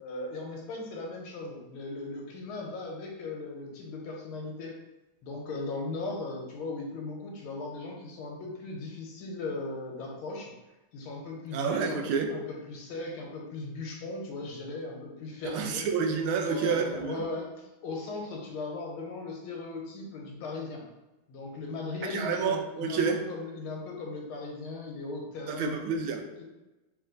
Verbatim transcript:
Euh, et en Espagne, c'est la même chose. Le, le- le climat va avec euh, le, le type de personnalité. Donc, euh, dans le nord, euh, tu vois, où il pleut beaucoup, tu vas avoir des gens qui sont un peu plus difficiles euh, d'approche, qui sont un peu plus Ah ouais, durs, ok. un peu plus secs, un peu plus bûcherons, tu vois, je dirais, un peu plus fermiers. C'est original, ok, ouais, Euh, trop bien. ouais, ouais. Au centre, tu vas avoir vraiment le stéréotype du Parisien. Donc, le Ah, Madrilène, il est, carrément, il est ok. un peu comme, il est un peu comme le Parisien, il est Ça fait hautain, pas plaisir.